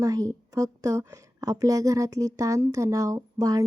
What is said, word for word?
नाही, फक्त आपल्या घरातली ताणतणाव, भांडणं